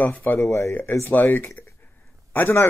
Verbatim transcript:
stuff, by the way. It's like, I don't know,